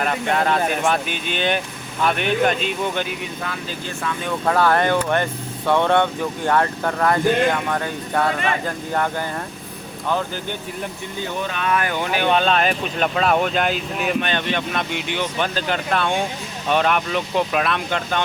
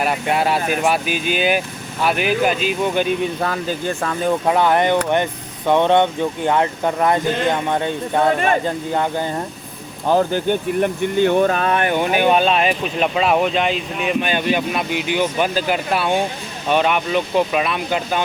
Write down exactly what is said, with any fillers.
प्यार आशीर्वाद दीजिए। अब एक अजीबोगरीब इंसान देखिए सामने वो खड़ा है, वो है सौरभ जो कि आर्ट कर रहा है। देखिए हमारे स्टार राजन जी आ गए हैं और देखिए चिल्लम चिल्ली हो रहा है, होने वाला है, कुछ लफड़ा हो जाए, इसलिए मैं अभी अपना वीडियो बंद करता हूं और आप लोग को प्रणाम करता हूं।